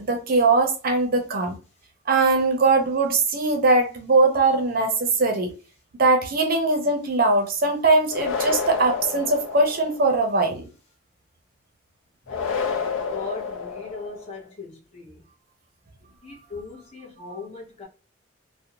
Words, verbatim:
the chaos and the calm. And God would see that both are necessary. That healing isn't loud. Sometimes it's just the absence of question for a while. God made our such history. We do see how much